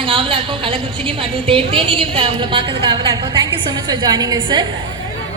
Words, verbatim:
நாங்கள் ஆவலாக இருக்கோம். கள்ளக்குறிச்சிலையும் அது தேனிலையும் உங்களை பார்க்கறதுக்கு ஆவலாக இருக்கோம். Thank you so much for joining us sir.